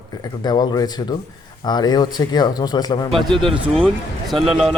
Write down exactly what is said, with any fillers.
একটা দেওয়াল রয়েছে শুধু। আর এ হচ্ছে কি রাসূল সাল্লাল্লাহু আলাইহি ওয়াসাল্লামের